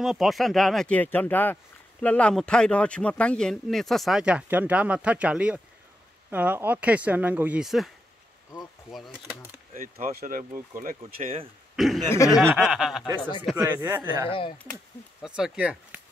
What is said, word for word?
mà bỏ sang ra này chị chọn ra là làm một thay đó chúng mà tăng gì nên sát sai chả chọn ra mà thắt trả liệu occasion năng gọi gì chứ ấy thọ sẽ là bu có lại có chế thế là secret thế đó sao kia